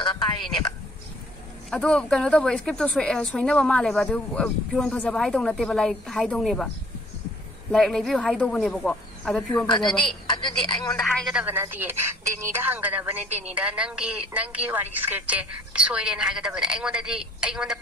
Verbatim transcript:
अदो कनो तब स्क्रिप्ट तो सोइनब मालेब अदु फिरोन फजब हाइदौ नतेब लाइक हाइदौनेबा लाइक लेबियो हाइदौबनेबको अदो फिरोन फजब अदुदी अदुदी आइंगोंदा हाइगदबनादि देनीदा हंगदबने देनीदा नंगी नंगी वारी स्क्रिप्ट सोइरेन हाइगदबने आइंगोंदादि आइंगोंदा